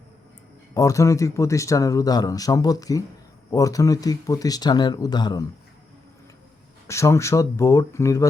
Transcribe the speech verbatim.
অর্থনৈতিক প্রতিষ্ঠানের উদাহরণ। সম্পদ কি? অর্থনৈতিক প্রতিষ্ঠানের উদাহরণ। সংসদ, বোর্ড, নির্বাচন